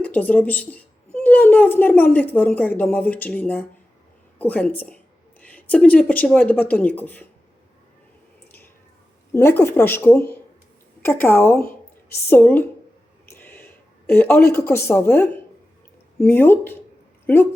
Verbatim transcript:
To zrobić no, no, w normalnych warunkach domowych, czyli na kuchence. Co będziemy potrzebować do batoników? Mleko w proszku, kakao, sól, olej kokosowy, miód lub